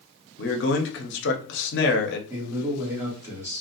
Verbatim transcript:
We are going to construct a snare at a little way up this.